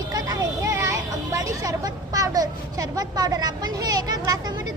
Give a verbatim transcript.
विकत आहे हे आहे अंबाडी शरबत पावडर शरबत पावडर आपण हे एका ग्लासामध्ये